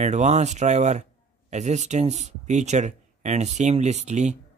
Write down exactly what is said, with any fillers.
advanced driver assistance feature and seamlessly